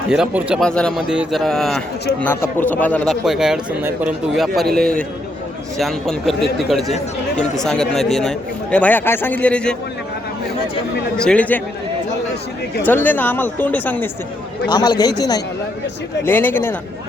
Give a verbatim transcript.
हिरापूरच्या बाजारामध्ये जरा नातापूरचा बाजार दाखवाय काय अडचण नाही, परंतु व्यापारी लय शान पण करते तिकडचे, किमती सांगत नाहीत हे नाही. हे भाया काय सांगितले रे जे शेळीचे चालले ना, आम्हाला तोंडी सांगणेच ते, आम्हाला घ्यायची नाही, लेणे की नाही ना.